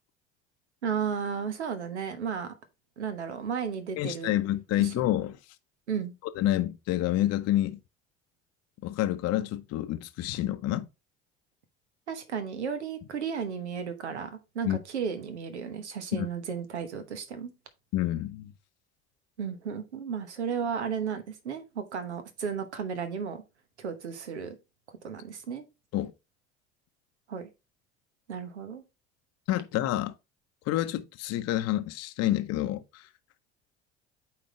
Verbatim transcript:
ああ、そうだね。まあ、なんだろう。前に出変したいてる物体石。と、うん。そうでない物体が明確にわかるから、ちょっと美しいのかな。確かによりクリアに見えるから、なんうん。か綺麗に見えるよね。写真の全体像としても。うん。うん、うん、うん。まあ、それはあれなんですね。他の普通のカメラにも共通することなんですね。そう。はい。なるほど。ただ、これはちょっと追加で話したいんだけど、